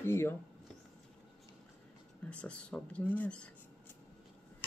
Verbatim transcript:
aqui, ó, nessas sobrinhas.